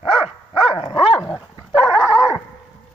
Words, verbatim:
(no speech)